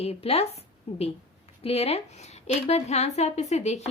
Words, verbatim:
ए plus B. Clear है? एक बार ध्यान से आप इसे देखिए।